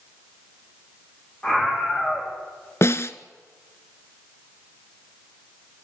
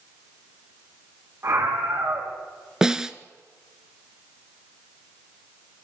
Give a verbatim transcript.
(no speech)